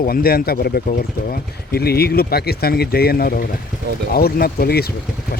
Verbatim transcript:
ಒಂದೇ ಅಂತ ಬರಬೇಕು ಹೊರತು ಇಲ್ಲಿ ಈಗಲೂ ಪಾಕಿಸ್ತಾನ್ಗೆ ಜೈ ಅನ್ನೋರು ಅವರ ಅವ್ರನ್ನ ತೊಲಗಿಸ್ಬೇಕು.